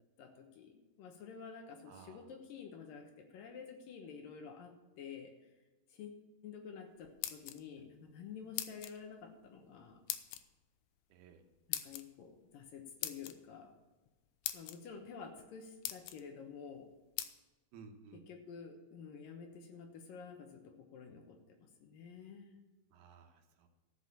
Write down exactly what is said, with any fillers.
た時は、それはなんかその仕事あ起因とかじゃなくて、プライベート起因でいろいろあって、しんどくなっちゃった時に、なんか何にもしてあげられなかったのが、なんかえ一個挫折というか、まあ、もちろん手は尽くしたけれども、えうんう結ん。局、うん、やめてしまって、それはなんかずっと心に残ってますね。ああ、そう。